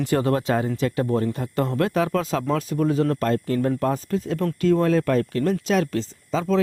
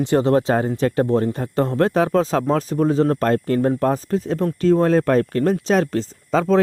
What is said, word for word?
ইঞ্চি অথবা চার ইঞ্চি একটা বোরিং থাকতে হবে। তারপর সাবমার্সিবলের জন্য পাইপ কিনবেন পাঁচ পিস এবং টিউবওয়েলের পাইপ কিনবেন চার পিস। তারপরে